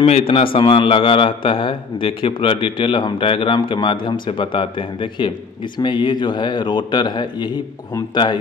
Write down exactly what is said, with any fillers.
में इतना सामान लगा रहता है। देखिए पूरा डिटेल हम डायग्राम के माध्यम से बताते हैं। देखिए इसमें ये जो है रोटर है, यही घूमता है।